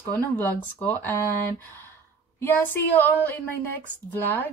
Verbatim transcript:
ko, ng vlogs ko. And yeah, see you all in my next vlog.